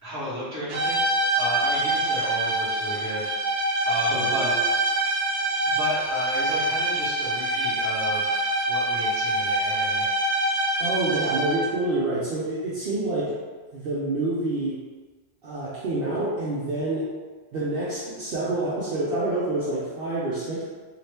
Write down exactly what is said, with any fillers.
How it looked or anything? Uh, I mean, Demon Slayer always looks really good. Um, but but, uh, it's, like, kinda just a repeat of what we had seen in the anime. Oh, yeah, no, you're totally right. So it it seemed like the movie, uh, came out, and then the next several episodes, I don't know if it was, like, five or six